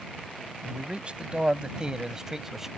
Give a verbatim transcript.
When we reached the door of the theatre, the streets were